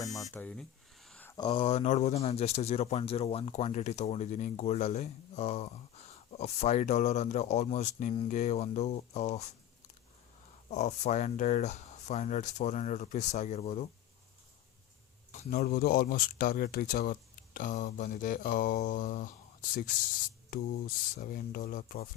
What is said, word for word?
ಮಾಡ್ತಾ ಇದ್ದೀನಿ. ನೋಡ್ಬೋದು ನಾನು just zero point zero one quantity ತೊಗೊಂಡಿದ್ದೀನಿ ಗೋಲ್ಡಲ್ಲಿ. ಫೈವ್ ಡಾಲರ್ ಅಂದರೆ ಆಲ್ಮೋಸ್ಟ್ ನಿಮಗೆ ಒಂದು five hundred five hundred four hundred rupees ಆಗಿರ್ಬೋದು. ನೋಡ್ಬೋದು ಆಲ್ಮೋಸ್ಟ್ ಟಾರ್ಗೆಟ್ ರೀಚ್ ಆಗೋ ಬಂದಿದೆ. Six to seven dollar profit.